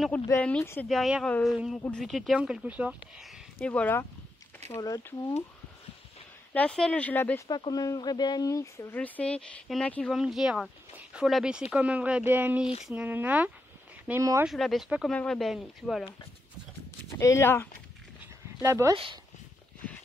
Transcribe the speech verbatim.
Une route B M X et derrière euh, une route V T T en quelque sorte. Et voilà, voilà tout. La selle, je la baisse pas comme un vrai B M X. Je sais, il y en a qui vont me dire, il faut la baisser comme un vrai B M X, nanana. Mais moi, je la baisse pas comme un vrai B M X, voilà. Et là, la bosse.